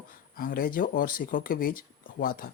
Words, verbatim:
अंग्रेजों और सिखों के बीच हुआ था।